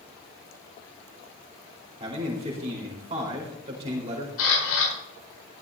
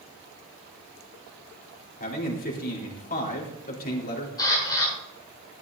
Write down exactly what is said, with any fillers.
Having in fifteen eighty-five obtained letter